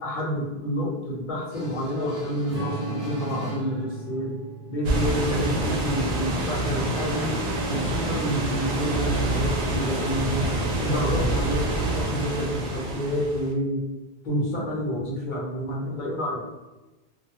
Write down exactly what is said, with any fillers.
أحدد نقطة بحث معينة وأكمل دراستي فيها وأعمل ماجستير بإذن الله في المستقبل القريب، خصوصا في المستقبل الوظيفي عموما. إيه رأيك؟